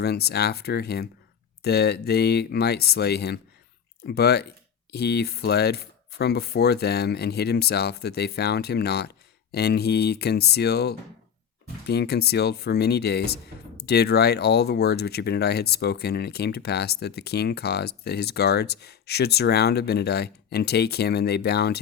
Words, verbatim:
servants after him, that they might slay him. But he fled from before them and hid himself, that they found him not. And he concealed, being concealed for many days, did write all the words which Abinadi had spoken. And it came to pass that the king caused that his guards should surround Abinadi and take him, and they bound him.